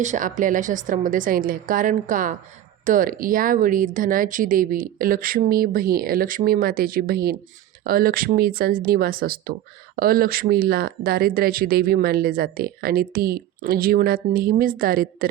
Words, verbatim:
आपल्याला शास्त्रामध्ये सांगितले आहे. कारण का तर यावेळी धनाची देवी लक्ष्मी बहीण लक्ष्मी मातेची बहीण अलक्ष्मीचा निवास असतो. अलक्ष्मीला दारिद्र्याची देवी मानले जाते आणि ती जीवनात नेहमीच दारिद्र्य